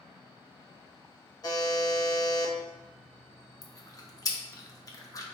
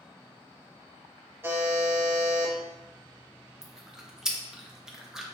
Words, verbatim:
(no speech)